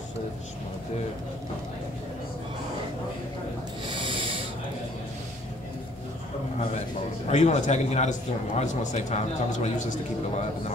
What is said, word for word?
Six, my dude. My bad, folks. Are you want to tag again? I just don't. I just want to save time. So I just want to use this to keep it alive. And